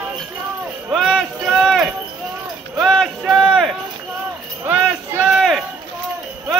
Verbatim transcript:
Вище! Вище! Вище!